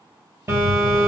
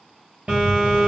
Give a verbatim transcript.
(no speech)